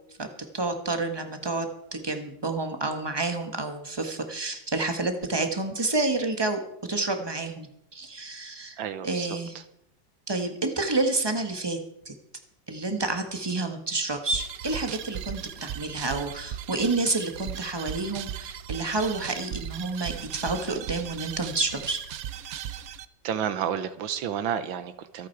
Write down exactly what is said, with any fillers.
فبتضطر لمّا تقعد جنبهم أو معاهم أو في في في الحفلات بتاعتهم تساير الجو وتشرب معاهم. أيوه آآ بالضبط. طيب أنت خلال السنة اللي فاتت اللي أنت قعدت فيها ما بتشربش، إيه الحاجات اللي كنت بتعملها و وإيه الناس اللي كنت حواليهم اللي حاولوا حقيقي إن هم يدفعوك لقدّام وإن أنت ما تشربش؟ تمام هاقول لِك بُصّي، هو أنا يعني كنت